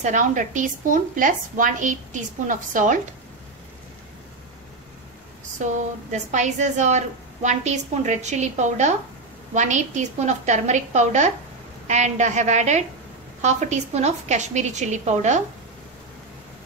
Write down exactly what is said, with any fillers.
It's around a teaspoon plus one eighth teaspoon of salt. So the spices are one teaspoon red chili powder, one eighth teaspoon of turmeric powder, and I have added half a teaspoon of Kashmiri chili powder.